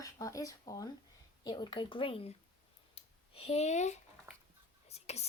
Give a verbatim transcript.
bar is on, it would go green. Here, as you can